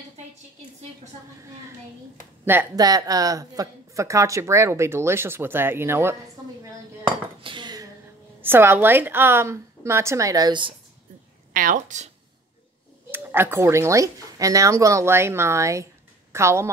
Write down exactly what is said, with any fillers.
Chicken soup or something like that, maybe. That that uh focaccia bread will be delicious with that. You know yeah, what? It's gonna be really good. It's gonna be really good. So I laid um my tomatoes out accordingly, and now I'm gonna lay my calamari